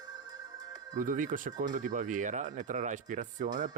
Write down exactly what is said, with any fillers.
Ludovico secondo di Baviera ne trarrà ispirazione